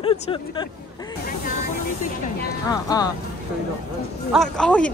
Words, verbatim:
ちょっと。ああ、ああ、あ、青い。